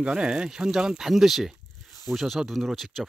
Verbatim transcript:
간에 현장은 반드시 오셔서 눈으로 직접